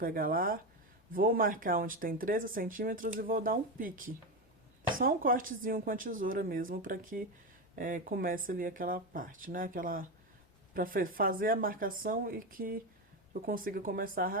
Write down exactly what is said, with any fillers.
pegar lá, vou marcar onde tem treze centímetros e vou dar um pique. Só um cortezinho com a tesoura mesmo, para que é, comece ali aquela parte, né? Aquela, para fazer a marcação e que eu consiga começar a